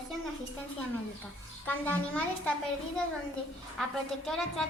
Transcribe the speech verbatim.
de asistencia médica. Cando o animal está perdido, donde a protectora trata